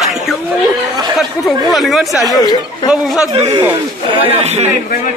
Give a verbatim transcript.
哎呦，他不抽空了，你给我下去，我不怕吐。